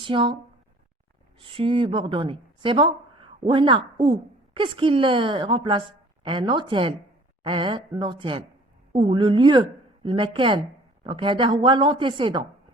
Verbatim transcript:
subordonnée. C'est bon? Ou où? Qu'est-ce qu'il euh, remplace? Un hôtel. Un hôtel. Ou le lieu, le mekan. Donc, هذا هو l'antécédent.